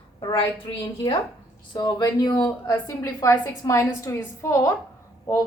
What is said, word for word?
write three in here. So when you uh, simplify, six minus two is four, over